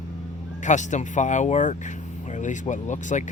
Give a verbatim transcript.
custom file work, or at least what looks like